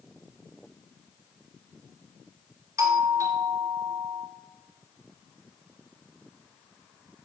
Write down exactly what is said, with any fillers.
(no speech)